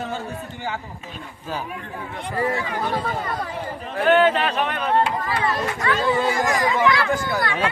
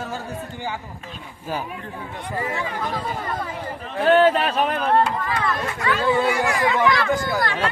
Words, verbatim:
তুমি আটো যা এই যা সবাই